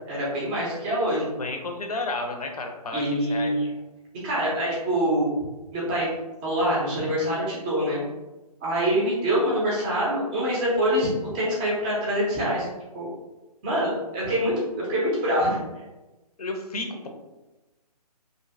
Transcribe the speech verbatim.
Era bem mais do que é hoje. Bem considerável, né, cara, pagar quinze reais. E e cara, aí tipo, meu pai falou: "Ah, no seu aniversário eu te dou, né". Aí ele me deu no meu aniversário, um mês depois o tênis caiu pra trezentos reais. Tipo, mano, eu fiquei muito eu fiquei muito bravo. Eu fico, pô.